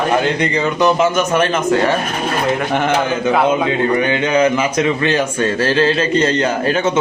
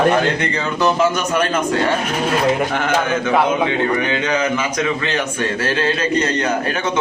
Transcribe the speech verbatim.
আর এদিকে ওর তো পাঞ্জা ছাড়াই নাচে, হ্যাঁ নাচের উপরেই আছে। এটা এটা কি ইয়া, এটা কত?